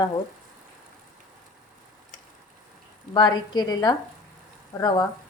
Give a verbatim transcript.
आहोत बारीक केलेला रवा